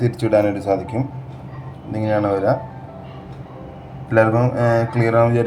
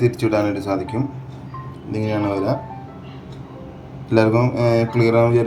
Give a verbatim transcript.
തിരിച്ചിടാനായിട്ട് സാധിക്കും. ഇതിങ്ങനെയാണ് വരിക. എല്ലാവർക്കും ക്ലിയർ ആണെന്ന്